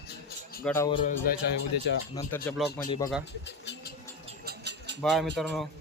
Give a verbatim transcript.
गडावर जायचं आहे उद्याच्या नंतरच्या ब्लॉगमध्ये बघा. बाय मित्रांनो.